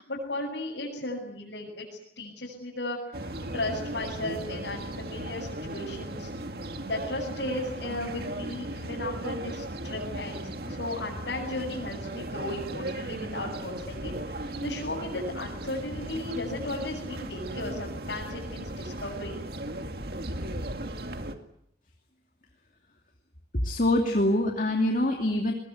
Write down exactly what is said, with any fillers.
But for me, it's a healing. It teaches me the trust myself in unfamiliar situations. That trust stays uh, with me even after this trip ends. So unplanned journey helps me grow emotionally without forcing it. They show me that uncertainty doesn't always mean danger. Sometimes it means discovery. So true. And you know, even